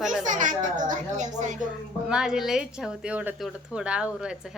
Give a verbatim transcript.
माझी लई इच्छा होती एवढं तेवढं थोडं आवरायचं